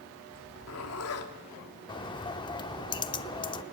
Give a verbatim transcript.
(no speech)